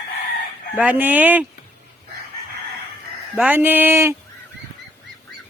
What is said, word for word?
Bunny? Bunny?